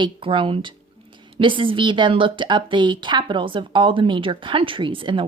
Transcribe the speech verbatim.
Jake groaned. Missus V then looked up the capitals of all the major countries in the